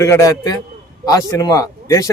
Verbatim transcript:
ಬಿಡುಗಡೆ ಆಗುತ್ತೆ. ಆ ಸಿನಿಮಾ ದೇಶ